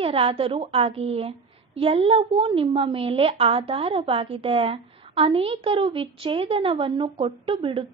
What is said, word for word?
ಯಾರಾದರೂ ಆಗಿ, ಎಲ್ಲವೂ ನಿಮ್ಮ ಮೇಲೆ ಆಧಾರವಾಗಿದೆ. ಅನೇಕರು ವಿಚ್ಛೇದನವನ್ನು ಕೊಟ್ಟು ಬಿಡುತ್ತಾರೆ.